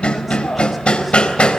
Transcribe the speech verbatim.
(no speech)